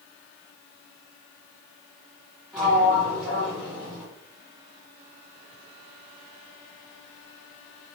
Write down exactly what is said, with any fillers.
(no speech)